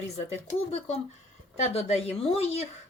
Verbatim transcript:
різати кубиком та додаємо їх